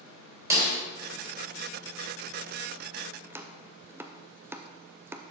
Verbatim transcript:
(no speech)